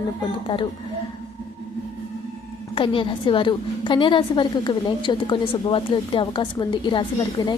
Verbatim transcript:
పొందుతారు. కన్యా రాశి వారు కన్యా రాశి వారికి ఒక వినాయక చవితి కొన్ని శుభవార్తలు వచ్చే అవకాశం ఉంది. ఈ రాశి వారికి వినాయక